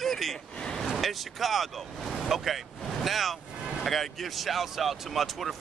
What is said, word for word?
city in Chicago. Okay, now I gotta give shouts out to my Twitter